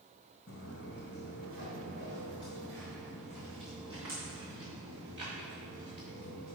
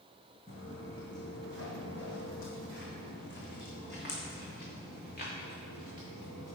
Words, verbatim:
(no speech)